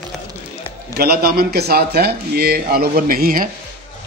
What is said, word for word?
गला दामन के साथ है, ये ऑल ओवर नहीं है।